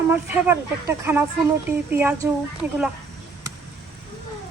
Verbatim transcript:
আমার ফেভারিট একটা খানা ফুলটি পেঁয়াজু এগুলা।